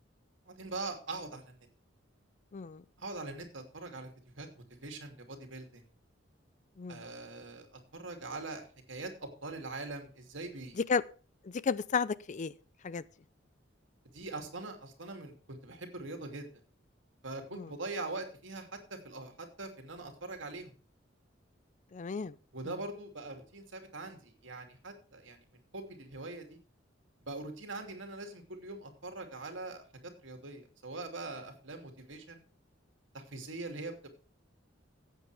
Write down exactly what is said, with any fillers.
بعدين بقى أقعد على النت، إمم. أقعد على النت أتفرّج على فيديوهات motivation لbody building إمم. آآ أتفرّج على حكايات أبطال العالم إزاي دي بي كان دي كانت بتساعدك في إيه الحاجات دي؟ دي أصل أنا أصل أنا من كنت باحب الرياضة جدًا، فكنت إمم. باضيّع وقت فيها حتى في الأ حتى في إن أنا أتفرّج عليهم. تمام. وده برضه بقى روتين ثابت عندي، يعني حتى يعني من حُبّي للهواية دي، بقى روتين عندي إن أنا لازم كل يوم أتفرّج على حاجات رياضية، سواء بقى أفلام motivation تحفيزية اللي هي بتب